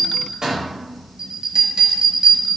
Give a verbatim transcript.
(no speech)